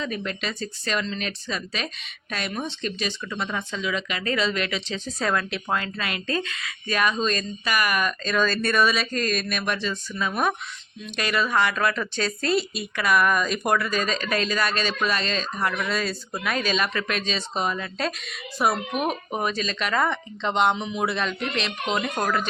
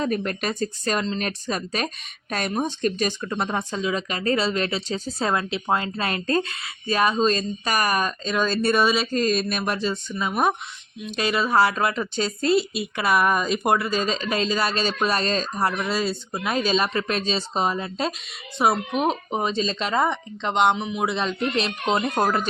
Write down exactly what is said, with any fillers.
నేను పెట్టే six seven minutes అంతే టైము. స్కిప్ చేసుకుంటూ మాత్రం అస్సలు చూడకండి. ఈరోజు వెయిట్ వచ్చేసి సెవెంటీ పాయింట్ నైంటీ. యాహూ ఎంత ఈరోజు ఎన్ని రోజులకి నెంబర్ చూస్తున్నాము. ఇంకా ఈరోజు హాట్ వాటర్ వచ్చేసి ఇక్కడ ఈ పౌడర్ ఏదే డైలీ తాగేది ఎప్పుడు తాగే హాట్ వాటర్ తీసుకున్నా. ఇది ఎలా ప్రిపేర్ చేసుకోవాలంటే సోంపు, జీలకర్ర ఇంకా వాము మూడు కలిపి వేపుకొని పౌడర్